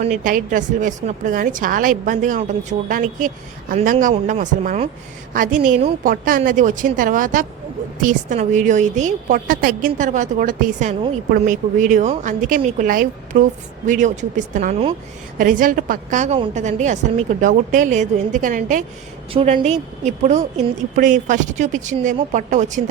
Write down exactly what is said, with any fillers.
కొన్ని టైట్ డ్రెస్సులు వేసుకున్నప్పుడు కానీ చాలా ఇబ్బందిగా ఉంటుంది, చూడడానికి అందంగా ఉండం అసలు మనం. అది నేను పొట్ట అన్నది వచ్చిన తర్వాత తీస్తున్న వీడియో ఇది. పొట్ట తగ్గిన తర్వాత కూడా తీశాను ఇప్పుడు మీకు వీడియో, అందుకే మీకు లైవ్ ప్రూఫ్ వీడియో చూపిస్తున్నాను. రిజల్ట్ పక్కాగా ఉంటుందండి, అసలు మీకు డౌటే లేదు. ఎందుకనంటే చూడండి, ఇప్పుడు ఇప్పుడు ఫస్ట్ చూపించిందేమో పొట్ట వచ్చిన